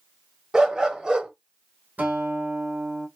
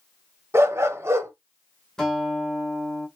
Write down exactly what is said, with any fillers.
(no speech)